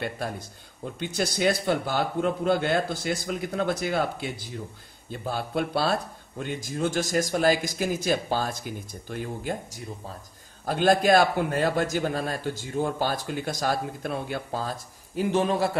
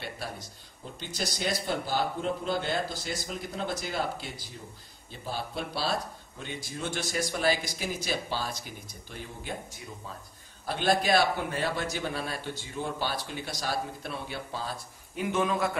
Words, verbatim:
पैंतालीस। और पीछे शेषफल भाग पूरा पूरा गया तो शेषफल कितना बचेगा आपके जीरो। ये भागफल पांच और ये जीरो जो शेषफल आया किसके नीचे, पांच के नीचे, तो ये हो गया जीरो पांच। अगला क्या है, आपको नया भाज्य बनाना है, तो जीरो और पांच को लिखा, साथ में कितना हो गया पांच। इन दोनों का